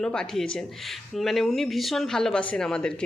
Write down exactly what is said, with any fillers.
পাঠিয়েছেন। মানে উনি ভীষণ ভালোবাসেন আমাদেরকে।